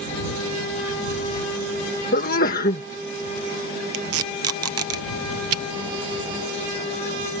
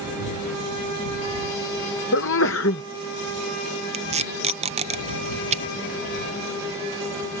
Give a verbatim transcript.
(no speech)